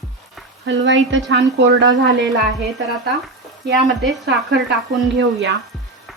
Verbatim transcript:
हलवा इथं छान कोरडा झालेला आहे, तर आता यामध्ये साखर टाकून घेऊया.